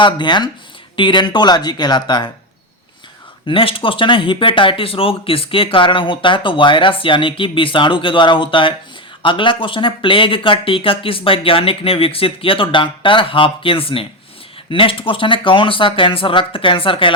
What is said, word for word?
अध्ययन टीरेंटोलॉजी कहलाता है। नेक्स्ट क्वेश्चन है हिपेटाइटिस रोग किसके कारण होता है, तो वायरस यानी कि विषाणु के द्वारा होता है। अगला क्वेश्चन है प्लेग का टीका किस वैज्ञानिक ने विकसित किया, तो डॉक्टर हॉपकिंस ने। नेक्स्ट क्वेश्चन है कौन सा कैंसर रक्त कैंसर कहलाता है,